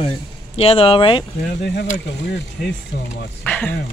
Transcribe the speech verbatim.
Right. Yeah, they're all right? Yeah, they have like a weird taste to them.